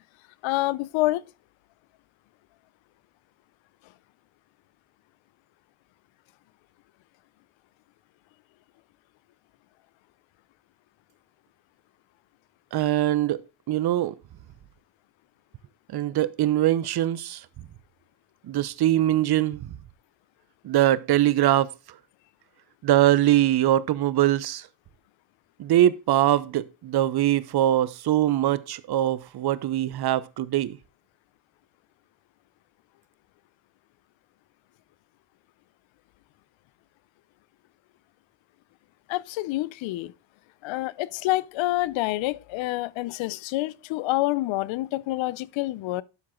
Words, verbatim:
Uh, before it, and you know, and the inventions, the steam engine, the telegraph, the early automobiles, they paved the way for so much of what we have today. absolutely. Uh, it's like a direct uh, ancestor to our modern technological world.